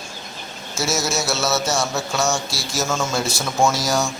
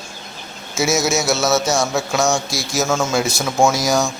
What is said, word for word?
ਕਿਹੜੀਆਂ ਕਿਹੜੀਆਂ ਗੱਲਾਂ ਦਾ ਧਿਆਨ ਰੱਖਣਾ, ਕੀ ਕੀ ਉਹਨਾਂ ਨੂੰ ਮੈਡੀਸਨ ਪਾਉਣੀ ਆ,